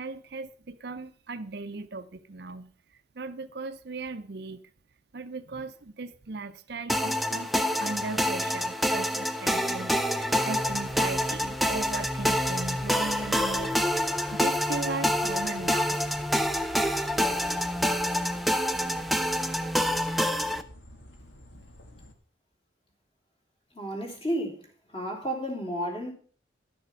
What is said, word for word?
Health has become a daily topic now, not because we are weak, but because this lifestyle puts us under pressure consistently. Anxiety, overthinking, loneliness. These things are human now. Honestly, half of the modern